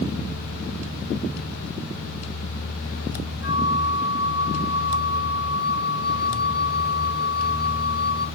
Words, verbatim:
(no speech)